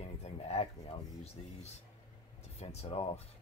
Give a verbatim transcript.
anything to Acme, I'll use these to fence it off.